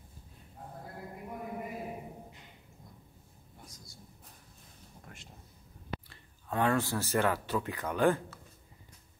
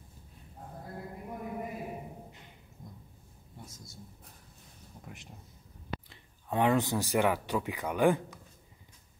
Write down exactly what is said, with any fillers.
Lasă-ți, oprește. Am ajuns în seara tropicală.